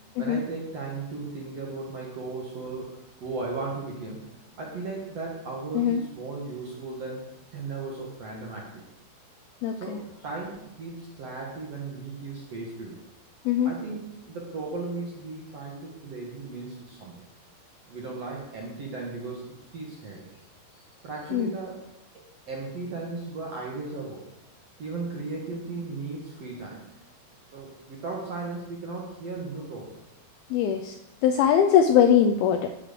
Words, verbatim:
When I Mhm. take time to think about my goals or who I want to become, I feel like that hour Mhm. is more useful than ten hours of random activity. Okay. So time gives clarity when we give space to it. I Mhm. think the problem is we try to fill every minute with something. We don't like empty time because it feels heavy. But actually, Mm. the empty time is where ideas are born. Even creativity needs free time. So without silence, we cannot hear new thoughts. Yes, the silence is very important.